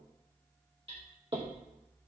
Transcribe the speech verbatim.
(no speech)